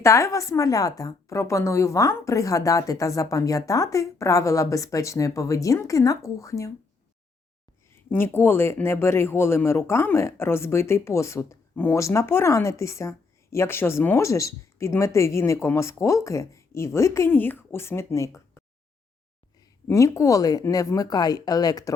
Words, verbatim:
Вітаю вас, малята! Пропоную вам пригадати та запам'ятати правила безпечної поведінки на кухні. Ніколи не бери голими руками розбитий посуд. Можна поранитися. Якщо зможеш, підмети віником осколки і викинь їх у смітник. Ніколи не вмикай електро